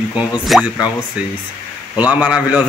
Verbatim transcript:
com vocês e para vocês. Olá, maravilhosa